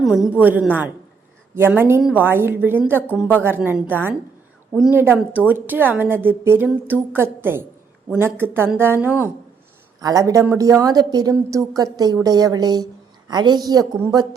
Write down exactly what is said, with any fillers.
முன்பு ஒரு நாள் யமனின் வாயில் விழுந்த கும்பகர்ணன் தான் உன்னிடம் தோற்று அவனது பெரும் தூக்கத்தை உனக்கு தந்தானோ? அளவிட முடியாத பெரும் தூக்கத்தை உடையவளே, அழகிய கும்பத்து